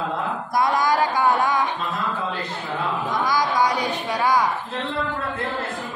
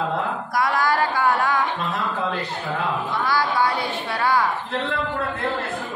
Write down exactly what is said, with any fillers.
Cholera ಕಾಲ ಮಹಾಕಾಲೇಶ್ವರ ಮಹಾಕಾಲೇಶ್ವರ ಇವೆಲ್ಲ ಕೂಡ ದೇವರ ಹೆಸರು.